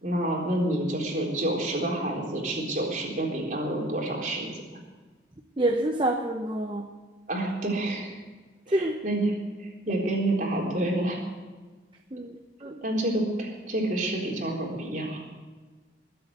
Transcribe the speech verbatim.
那问你就是九十个孩子吃九十个饼要用多少时间？也是三分钟啊。啊，对，那也也给你答对了，嗯，但这个这个是比较容易啊。